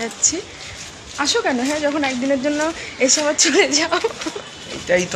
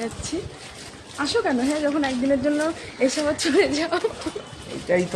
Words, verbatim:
যাচ্ছি। আসো কেন, হ্যাঁ যখন একদিনের জন্য এসে আবার চলে যাও। এটাই তো